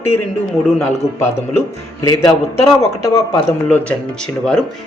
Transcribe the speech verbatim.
ఒకటి రెండు మూడు నాలుగు పాదములు లేదా ఉత్తర ఒకటవ పాదములో జన్మించిన వారు